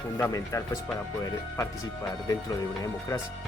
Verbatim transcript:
fundamental pues para poder participar dentro de una democracia.